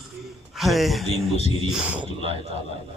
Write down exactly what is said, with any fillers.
Hai. Rahmatullahi taala.